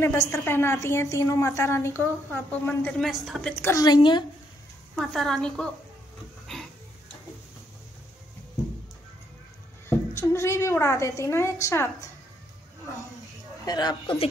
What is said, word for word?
वस्त्र पहनाती हैं तीनों माता रानी को। आप मंदिर में स्थापित कर रही हैं माता रानी को। चुनरी भी उड़ा देती ना एक साथ, फिर आपको